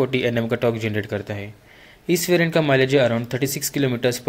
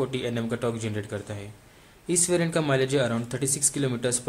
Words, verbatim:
Forty N M का torque generate करता है। इस वेरिएंट का माइलेज है अराउंड थर्टी सिक्स किलोमीटर्स